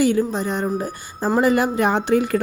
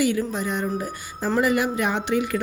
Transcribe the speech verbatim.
യിലും വരാറുണ്ട്. നമ്മളെല്ലാം രാത്രിയിൽ കിട